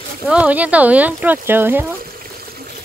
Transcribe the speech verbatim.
ô nhưng tôi nó rất trời hết